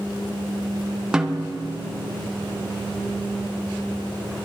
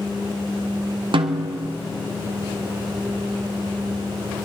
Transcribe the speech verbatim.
(no speech)